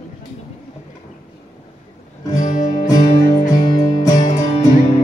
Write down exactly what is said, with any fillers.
(no speech)